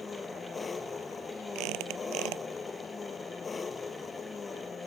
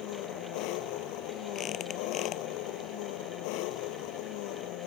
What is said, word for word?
(no speech)